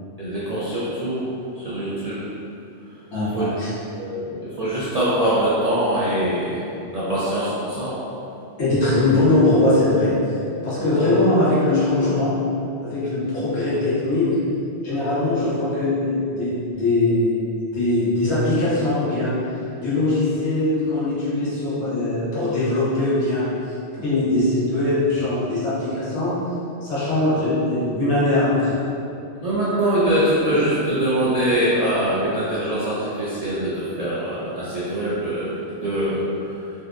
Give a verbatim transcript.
Il y a des cours sur tout, sur YouTube. Ah, Faut ouais, c'est il faut juste avoir le temps et la patience pour ça. et d'être dans l'endroit, c'est vrai. Parce que vraiment avec le changement, avec le progrès technique, généralement, je vois que, heu, des des des des applications ou bien des logiciels qu'on utilise sur, heu, pour développer ou bien créer des sites web, genre des applications, ça change, heu, d'une année à l'autre. Non, maintenant, de tu peux juste demander à une intelligence artificielle de te faire, heu, un site web, heu, de